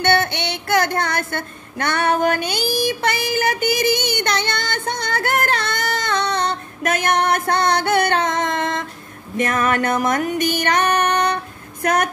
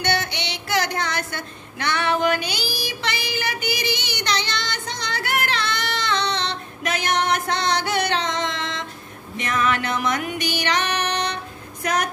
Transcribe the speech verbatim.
एक ध्यास नाव नेई पैल तिरी दया सागरा दया सागरा ज्ञान मंदिरा सत